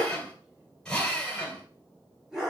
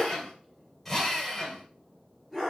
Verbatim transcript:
(no speech)